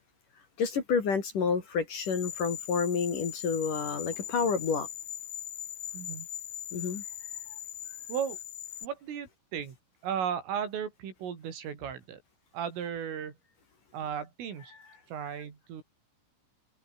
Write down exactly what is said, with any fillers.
just to prevent small friction from forming into uh, like a power block. Mhm. Hmm. Well, what do you think? Uh, other people disregard it. Other uh, teams try to